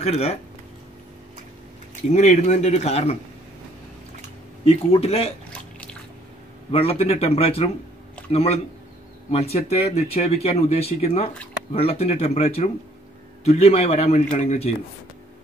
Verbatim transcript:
ഇങ്ങനെ ഇടുന്നതിൻ്റെ ഒരു കാരണം ഈ കൂട്ടിലെ വെള്ളത്തിൻ്റെ ടെമ്പറേച്ചറും നമ്മൾ മത്സ്യത്തെ നിക്ഷേപിക്കാൻ ഉദ്ദേശിക്കുന്ന വെള്ളത്തിൻ്റെ ടെമ്പറേച്ചറും തുല്യമായി വരാൻ വേണ്ടിയിട്ടാണ് ഇങ്ങനെ ചെയ്യുന്നത്.